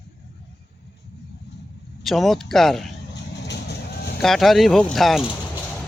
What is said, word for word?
চমৎকার কাঠারি ভোগ ধান।